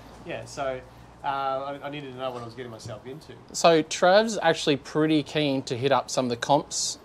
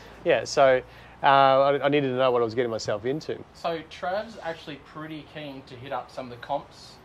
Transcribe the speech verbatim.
Yeah, so uh, I, I needed to know what I was getting myself into. So Trav's actually pretty keen to hit up some of the comps